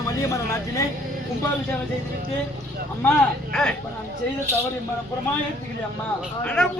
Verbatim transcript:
வழிய மர நாட்டினே கும்பாபிஷேகம் செய்து விட்டு அம்மா நான் செய்த தவறு மனப்புறமா ஏற்றுக்கிறேன் அம்மா.